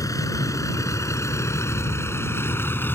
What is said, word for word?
(no speech)